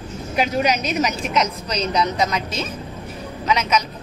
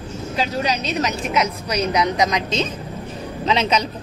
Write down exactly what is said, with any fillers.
ఇక్కడ చూడండి ఇది మంచిగా కలిసిపోయింది అంత మట్టి మనం కలుపు